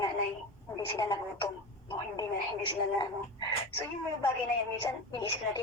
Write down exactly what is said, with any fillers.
nga na hindi sila nagutom o hindi na hindi sila na ano. So yung mga bagay na yan, minsan inisip natin